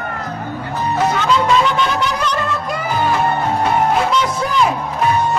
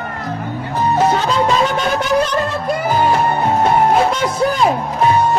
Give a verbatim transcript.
সবাই বলো বলো বলো আরে নাকি এই পাশে